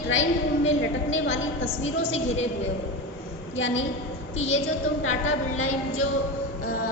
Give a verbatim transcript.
drawing room में लटकने वाली तस्वीरों से घिरे हुए हो, यानी कि ये जो तुम टाटा बिरला जो